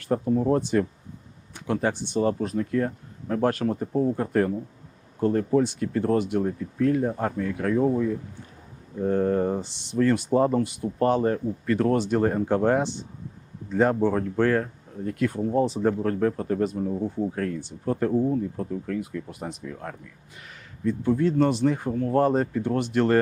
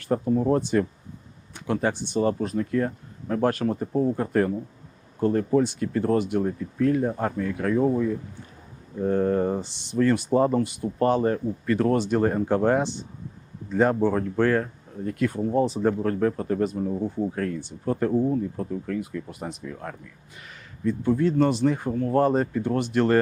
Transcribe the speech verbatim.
четвертому році в контексті села Плужники ми бачимо типову картину, коли польські підрозділи підпілля, армії Крайової е, своїм складом вступали у підрозділи ен ка ве ес для боротьби, які формувалися для боротьби проти визвольного руху українців, проти ОУН і проти Української повстанської армії. Відповідно, з них формували підрозділи